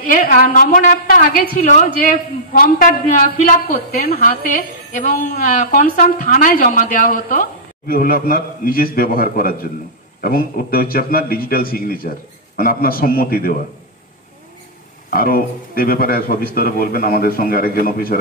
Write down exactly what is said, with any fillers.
এর নমন অ্যাপটা আগে ছিল যে ফর্মটা ফিল আপ করতেন হাতে এবং কনসার্ন থানায় জমা দেওয়া হতো। হলো আপনার নিজে ব্যবহার করার জন্য এবং ওটা হচ্ছে আপনার ডিজিটাল সিগনেচার, মানে আপনার সম্মতি দেওয়া। আরো এ ব্যাপারে সবিস্তারে বলবেন আমাদের সঙ্গে আরেকজন অফিসার।